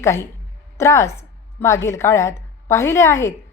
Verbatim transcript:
काही त्रास मागील काळात पाहिले आहेत